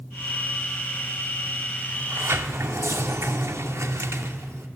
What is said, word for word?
(no speech)